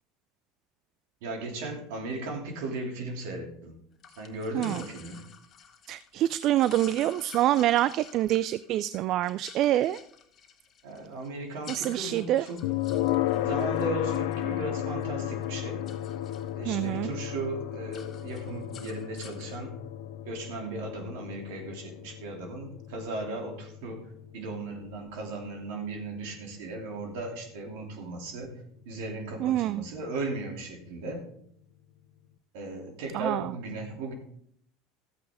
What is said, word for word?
Ya geçen American Pickle diye bir film seyrettim. Sen gördün mü o Hmm. filmi? Hiç duymadım biliyor musun ama merak ettim. Değişik bir ismi varmış. E Yani American nasıl bir Pickle bu şeydi? çok zamanda yolculuk gibi biraz fantastik bir şey. Hı İşte bir hı. turşu e, yapım yerinde çalışan göçmen bir adamın, Amerika'ya göç etmiş bir adamın kazara o turşu bidonlarından, kazanlarından birinin düşmesiyle ve orada işte unutulması, üzerinin Hmm. kapatılması ve ölmüyor bir şekilde. E, tekrar Aa. bugüne, bugün